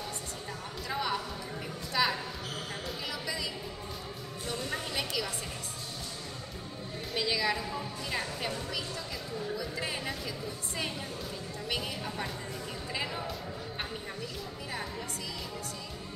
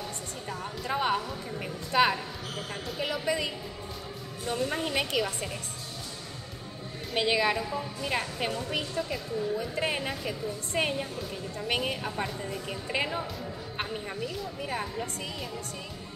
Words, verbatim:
necesitaba un trabajo que me gustara. De tanto que lo pedí, no me imaginé que iba a ser eso. Me llegaron con, mira, te hemos visto que tú entrenas, que tú enseñas, porque yo también, aparte de que entreno a mis amigos, mira, hazlo así, hazlo así.